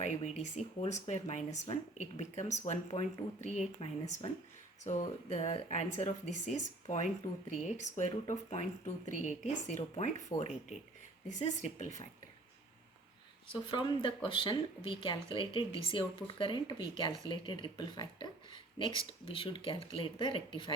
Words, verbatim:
five V D C whole square minus one, it becomes one point two three eight minus one. So the answer of this is zero point two three eight. Square root of zero point two three eight is zero point four eight eight. This is ripple factor. So from the question we calculated D C output current, we calculated ripple factor. Next we should calculate the rectifier.